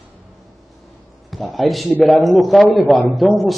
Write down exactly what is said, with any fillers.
Tá? Aí eles liberaram o local e levaram. Então você